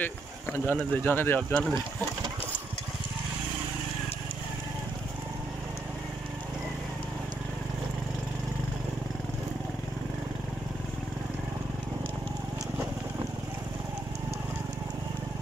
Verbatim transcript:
जाने दे जाने दे आप जाने दे।